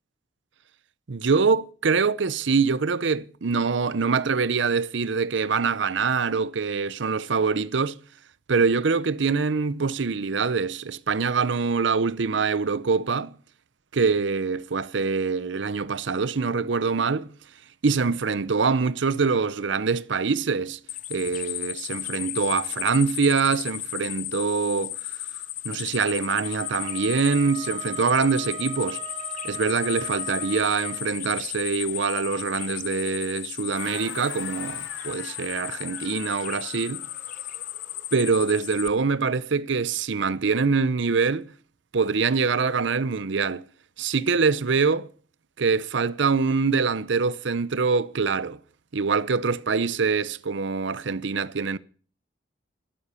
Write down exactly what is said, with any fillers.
Yo creo que sí, yo creo que no, no me atrevería a decir de que van a ganar o que son los favoritos, pero yo creo que tienen posibilidades. España ganó la última Eurocopa, que fue hace el año pasado, si no recuerdo mal, y se enfrentó a muchos de los grandes países. Eh, se enfrentó a Francia, se enfrentó, no sé si a Alemania también, se enfrentó a grandes equipos. Es verdad que le faltaría enfrentarse igual a los grandes de Sudamérica, como puede ser Argentina o Brasil, pero desde luego me parece que si mantienen el nivel podrían llegar a ganar el Mundial. Sí que les veo que falta un delantero centro claro, igual que otros países como Argentina tienen